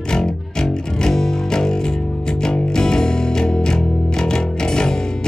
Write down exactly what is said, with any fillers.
(no speech)